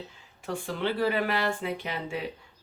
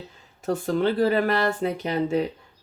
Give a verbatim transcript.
tılsımını göremez, ne kendi